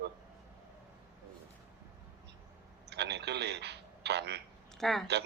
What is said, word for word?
อันนี้คือเลขฝันแต่